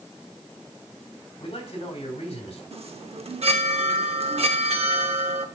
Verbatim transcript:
We'd like to know your reasons.